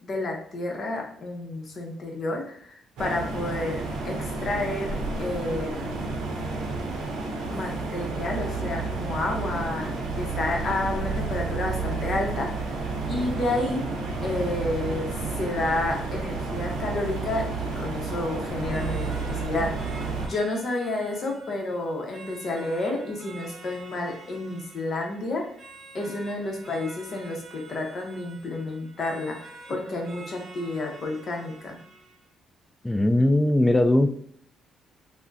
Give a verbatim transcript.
de la tierra en su interior para poder extraer eh, material, o sea, como agua que está a una temperatura bastante alta, y de ahí eh, se da energía calórica y con eso generan electricidad. Yo no sabía eso, pero empecé a leer, y si no estoy mal, en Islandia es uno de los países en los que tratan de implementarla porque hay mucha actividad volcánica. Mm, mira tú.